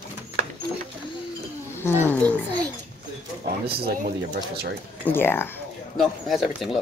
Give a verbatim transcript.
Hmm. Um, this is like more than your breakfast, right? Yeah. No, it has everything. Look.